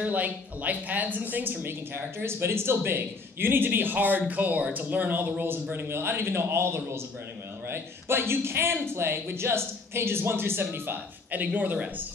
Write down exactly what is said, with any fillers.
like life paths and things for making characters, but it's still big. You need to be hardcore to learn all the rules in Burning Wheel. I don't even know all the rules of Burning Wheel, right? But you can play with just pages one through seventy-five and ignore the rest.